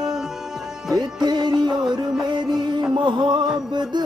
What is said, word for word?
ये तेरी और मेरी मोहब्बत